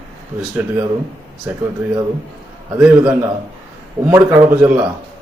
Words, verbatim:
president గారు, secretary గారు, అదేవిధంగా ఉమ్మడి కడప జిల్లా